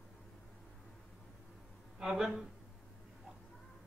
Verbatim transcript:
oven